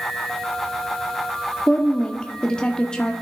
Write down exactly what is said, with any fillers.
Gordon Lake, the detective tried